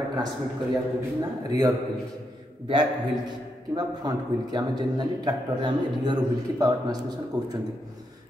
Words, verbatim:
transmit करिया कोना rear wheel की बैक व्हील की किबा फ्रंट व्हील की आम जनरली ट्रैक्टर रे आम रियर व्हील की पावर ट्रांसमिशन करछंती